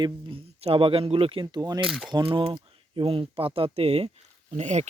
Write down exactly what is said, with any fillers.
এই চা বাগানগুলো কিন্তু অনেক ঘন এবং পাতাতে মানে এক